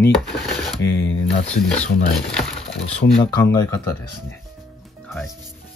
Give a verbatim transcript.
に、えー、夏に備える、こうそんな考え方ですね。はい。